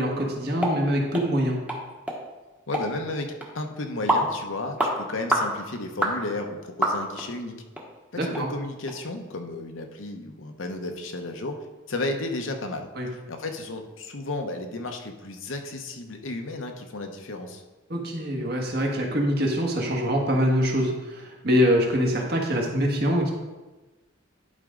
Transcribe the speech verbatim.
Au quotidien, même avec peu de moyens. Ouais, bah même avec un peu de moyens, tu vois, tu peux quand même simplifier les formulaires ou proposer un guichet unique. En fait, une D'accord. communication, comme euh, une appli ou un panneau d'affichage à jour, ça va aider déjà pas mal. Oui. Et en fait, ce sont souvent bah, les démarches les plus accessibles et humaines hein, qui font la différence. Ok, ouais, c'est vrai que la communication, ça change vraiment pas mal de choses. Mais euh, je connais certains qui restent méfiants